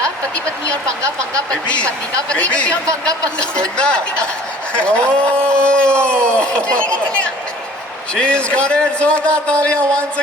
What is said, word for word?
पति पत्नी और पंगा पंगा पत्नी पत्नी का पति पत्नी और पंगा पंगा पत्नी का चलेगा चलेगा She's got it. जोरदार तालियां once